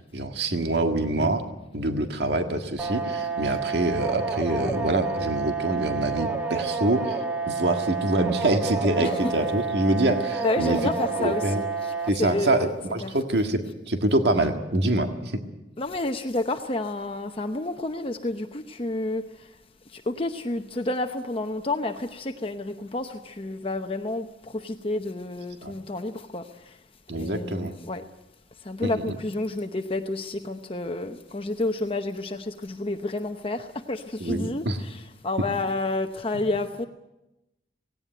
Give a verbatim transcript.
Genre six mois, huit mois, double travail, pas de souci. Mais après, euh, après euh, voilà, je me retourne vers ma vie perso, voir si tout va bien, et cetera, et cetera. Tu vois ce que je veux dire? Bah oui, Mais j'aime bien faire ça aussi. c'est ça, ça, C'est moi je trouve que c'est c'est plutôt pas mal. Dis-moi. Non, mais je suis d'accord, c'est un, c'est un bon compromis parce que du coup, tu, tu- ok, tu te donnes à fond pendant longtemps, mais après, tu sais qu'il y a une récompense où tu vas vraiment profiter de ton temps libre, quoi. Et Exactement. ouais, c'est un peu la Mm, conclusion que je m'étais faite aussi quand, euh, quand j'étais au chômage et que je cherchais ce que je voulais vraiment faire. Je me suis Oui. dit, bah, on va travailler à fond